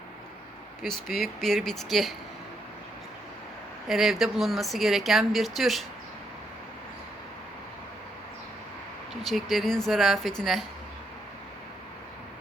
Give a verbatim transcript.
Büyük bir bitki. Her evde bulunması gereken bir tür. Çiçeklerin zarafetine